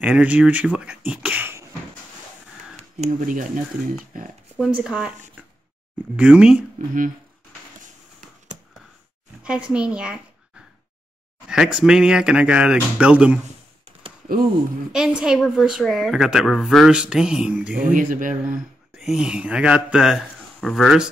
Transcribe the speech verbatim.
Energy retrieval. I got E K. Ain't nobody got nothing in this pack. Whimsicott. Goomy? Mm-hmm. Hexmaniac. Hexmaniac, and I got a Beldum. Ooh. Entei reverse rare. I got that reverse. Dang, dude. Oh, he has a better one. Dang, I got the reverse.